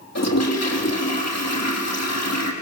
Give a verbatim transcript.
(no speech)